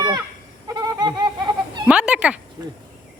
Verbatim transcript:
মার দেখা